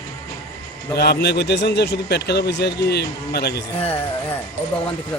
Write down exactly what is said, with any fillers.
আপনি কইতেছেন যে শুধু পেট খারাপ হয়েছে আর কি মারা গেছে? হ্যাঁ হ্যাঁ, ও ভগবান দেখলো